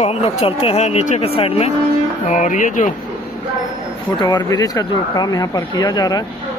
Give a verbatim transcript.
तो हम लोग चलते हैं नीचे के साइड में, और ये जो फुट ओवर ब्रिज का जो काम यहाँ पर किया जा रहा है